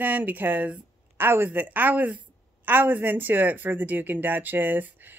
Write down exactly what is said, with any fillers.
then because I was the, I was I was into it for the Duke and Duchess.